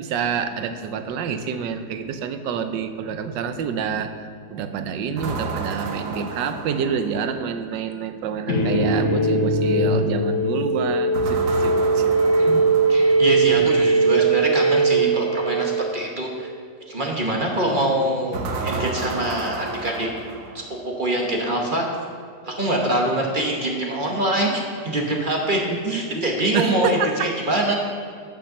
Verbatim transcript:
Bisa ada kesempatan lagi sih main kayak gitu, soalnya kalau di keluarga sekarang sih udah udah pada ini, udah pada main game H P, jadi udah jarang main-main main permainan kayak bocil-bocil zaman dulu bang. Iya sih, aku juga sebenarnya kangen sih kalau permainan seperti itu. Cuman gimana kalau mau engage sama adik-adik sepupuku yang Gen Alpha, aku nggak terlalu ngerti game-game online, game-game H P, jadi kayak bingung mau engage kayak gimana.